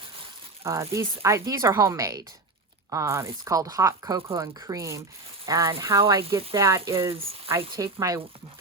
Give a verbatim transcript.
Uh, these I, these are homemade. Um, it's called Hot Cocoa and Cream. And how I get that is I take my